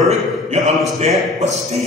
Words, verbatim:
You understand? But stay